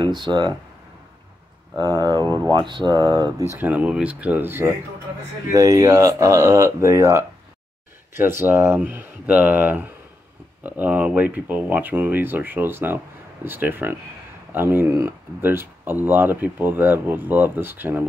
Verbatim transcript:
Uh, uh, would watch uh, these kind of movies because uh, they uh, uh, they because uh, um, the uh, way people watch movies or shows now is different. I mean, there's a lot of people that would love this kind of movie.